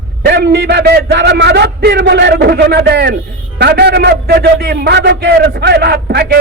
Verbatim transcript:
তেমনি ভাবে যারা মাদক নির্মূলের ঘোষণা দেন তাদের মধ্যে যদি মাদকের সয়লাভ থাকে